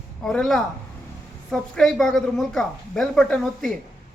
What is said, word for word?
ಅವರೆಲ್ಲ ಸಬ್ಸ್ಕ್ರೈಬ್ ಆಗೋದ್ರ ಮೂಲಕ bell button ಒತ್ತಿ